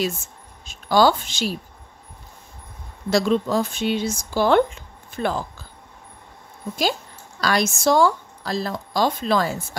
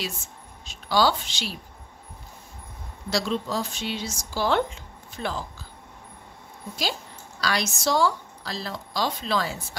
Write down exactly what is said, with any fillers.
is of sheep. The group of sheep is called flock. Okay. I saw a lot of lions.